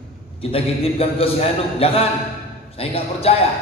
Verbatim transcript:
Kita titipkan ke si Hanum, jangan, saya nggak percaya.